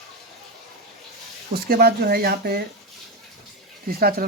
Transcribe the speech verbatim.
उसके बाद जो है यहाँ पे तीसरा चरण